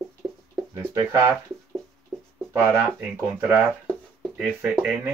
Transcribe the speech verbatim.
despejar para encontrar F N